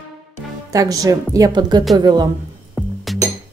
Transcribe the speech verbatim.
Также я подготовила